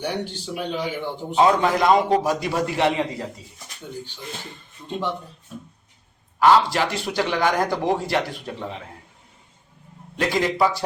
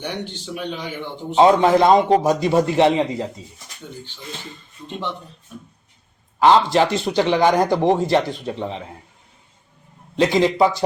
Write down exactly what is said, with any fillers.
Line जिस समय लगा जा रहा होता है और महिलाओं को भद्दी भद्दी गालियां दी जाती है। झूठी बात है। आप जाति सूचक लगा रहे हैं तो वो भी जाति सूचक लगा रहे हैं, लेकिन एक पक्ष